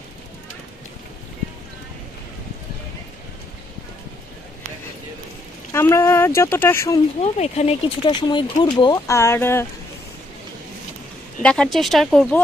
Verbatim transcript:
আমরা যতটা সম্ভব এখানে কিছুটা সময় ঘুরবো আর দেখার চেষ্টা করব